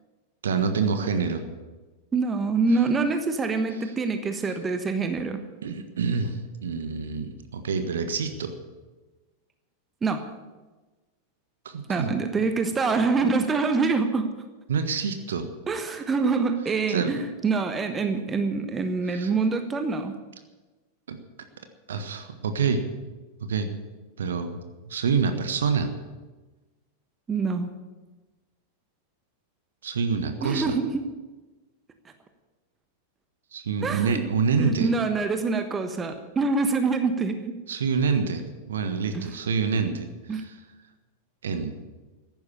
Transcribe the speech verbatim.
Claro, no tengo género. No, no, no necesariamente tiene que ser de ese género. Mm, ok, pero existo. No, no, ¿Cómo? ya te dije que estaba, no estaba vivo. No existo. Claro. Eh, no, en, en, en, en el mundo actual no. Ah, ok, ok, pero soy una persona, No. soy una cosa, soy un, e- un ente, No, no eres una cosa, no eres un ente. soy un ente. Bueno, listo, soy un ente. En.